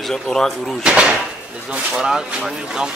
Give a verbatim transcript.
Les zones orange et rouge. Les zones orange et rouge, donc